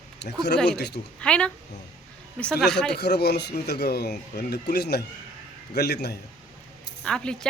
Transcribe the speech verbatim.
खूप खरं बोलतेस तू आहे ना मी सगळं खरं बोलणं कुणीच नाही गल्लीत नाही आपली